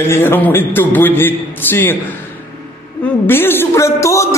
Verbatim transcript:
É muito bonitinho. Um beijo para todos.